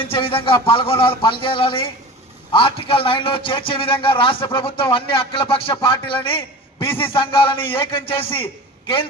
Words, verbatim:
విధంగా పాల్గొనాలి పనిచేయాలని ఆర్టికల్ నైన్ లో చేర్చే విధంగా రాష్ట్ర ప్రభుత్వం అన్ని అఖిలపక్ష పార్టీలని బీసీ సంఘాలని ఏకం చేసి కేంద్ర